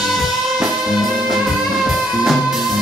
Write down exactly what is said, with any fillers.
(no speech)